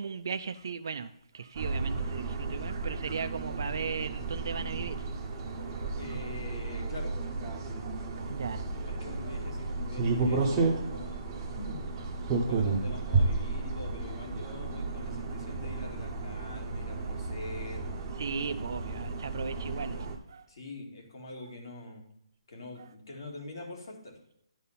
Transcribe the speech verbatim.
un viaje así, bueno, que sí, obviamente se disfrute igual, pero sería como para ver dónde van a vivir. Eh, claro, ya. Si попроси, сколько это? Sí, pues obvio, se aprovecha igual. Sí, es como algo que no, que no, que no termina por faltar.